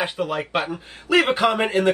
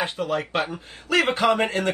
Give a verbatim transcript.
smash the like button, leave a comment in the